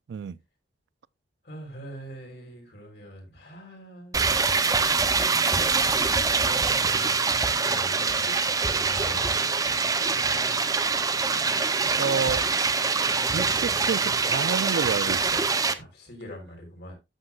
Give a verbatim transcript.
음. 에이, 그러면 하... 어, 백칠십 사 하는 걸로 알고 있어. 잡식이란 말이구만.